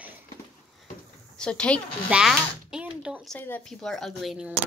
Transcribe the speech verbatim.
So take that, and don't say that people are ugly anymore.